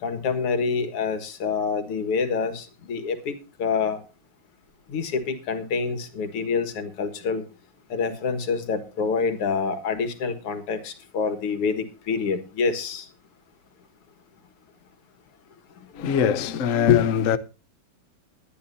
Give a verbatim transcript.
contemporary as uh, the Vedas. The epic, uh, these epic contains materials and cultural references that provide uh, additional context for the Vedic period. Yes. Yes, and that